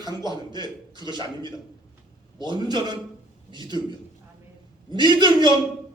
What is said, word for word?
간구하는데 그것이 아닙니다. 먼저는 믿으면 믿으면